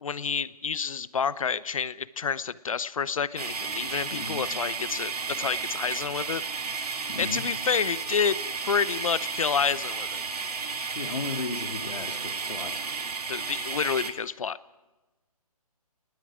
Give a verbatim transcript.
when he uses his Bankai, it, change, it turns to dust for a second. He can leave it in people. That's why he gets it. That's how he gets Aizen with it. And to be fair, he did pretty much kill Aizen with it. The only reason he got is for plot. The, the, literally because plot.